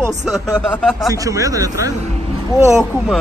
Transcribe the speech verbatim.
Moça. Sentiu medo ali atrás? Um pouco, mano.